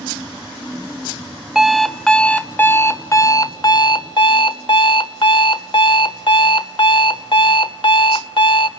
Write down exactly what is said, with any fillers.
(no speech)